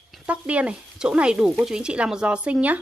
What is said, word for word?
Tóc tiên này, chỗ này đủ cô chú anh chị làm một giò xinh nhá.